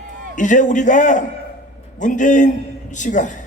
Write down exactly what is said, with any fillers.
이제 우리가 문재인 씨가